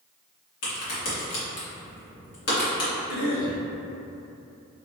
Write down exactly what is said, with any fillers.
(no speech)